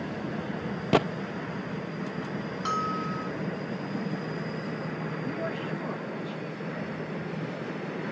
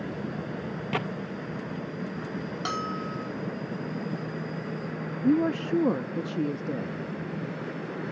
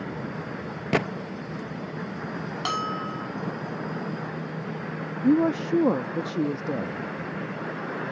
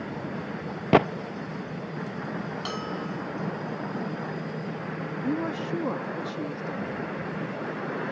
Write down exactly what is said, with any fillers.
You are sure that she is dead?